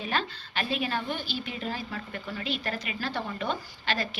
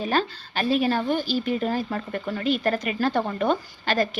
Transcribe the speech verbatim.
ಎಲ್ಲ ಅಲ್ಲಿಗೆ ನಾವು ಈ ಬೀಡನ್ನ ಇದು ಮಾಡ್ಕೋಬೇಕು ನೋಡಿ. ಈ ಥರ ಥ್ರೆಡ್ನ ತೊಗೊಂಡು ಅದಕ್ಕೆ